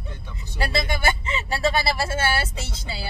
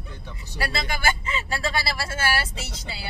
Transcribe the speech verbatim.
Tapos nandun ka ba? Nandun ka na ba sa stage na yun?